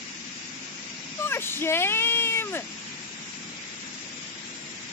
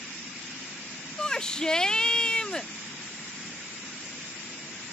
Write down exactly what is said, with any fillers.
For shame!